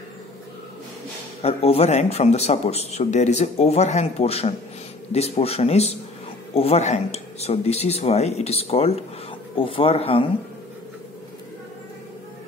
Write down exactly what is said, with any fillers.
or overhang from the supports. So there is a overhang portion. This portion is overhanged. So this is why it is called overhung